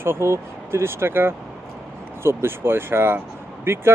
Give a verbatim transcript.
সহ তিরিশ টাকা চব্বিশ পয়সা। বিকাশ